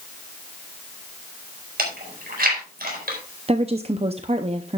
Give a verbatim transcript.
Beverages composed partly of